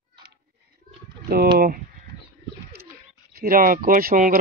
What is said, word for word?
तो फिर आँख को शौक